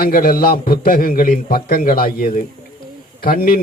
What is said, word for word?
எல்லாம் புத்தகங்களின் பக்கங்களாகியது. கண்ணின்